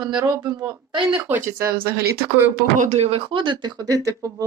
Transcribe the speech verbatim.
не робимо. Та й не хочеться взагалі такою погодою виходити, ходити по